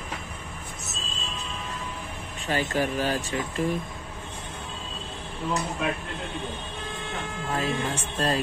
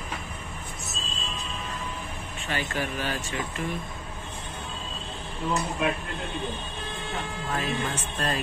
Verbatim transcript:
Try कर रहा है छोटू भाई, मस्त है।